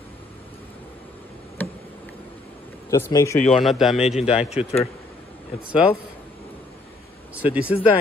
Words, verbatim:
Just make sure you are not damaging the actuator itself. So this is the